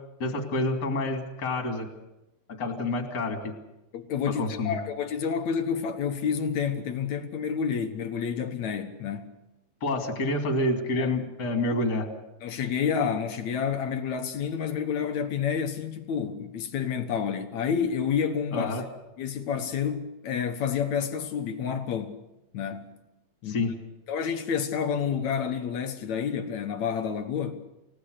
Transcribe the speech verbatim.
dessas coisas são mais caros, acaba sendo mais caro aqui Eu, eu vou para te dizer uma, consumir. eu vou te dizer uma coisa que eu, fa- eu fiz um tempo. Teve um tempo que eu mergulhei, mergulhei de apneia, né? Poxa, queria fazer isso, queria é, mergulhar. Não cheguei a, não cheguei a, a mergulhar de cilindro, mas mergulhava de apneia, assim, tipo, experimental ali. Aí eu ia com um parceiro, Aham, e esse parceiro é, fazia pesca sub, com arpão, né? Então sim. então a gente pescava num lugar ali no leste da ilha, é, na Barra da Lagoa,